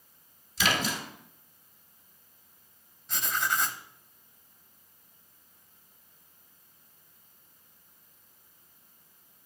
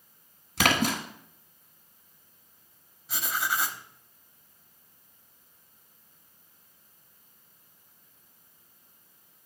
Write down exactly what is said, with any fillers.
(no speech)